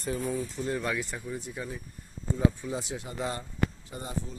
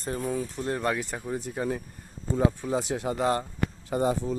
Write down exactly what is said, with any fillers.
এবং ফুলের বাগিচা করেছি, এখানে গোলাপ ফুল আছে, সাদা সাদা ফুল।